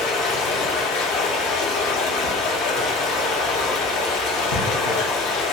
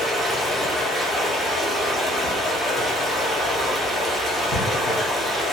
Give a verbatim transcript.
(no speech)